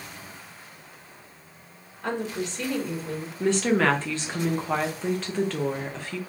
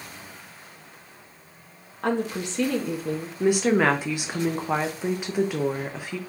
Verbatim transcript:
On the preceding evening, Mister Matthews, coming quietly to the door a few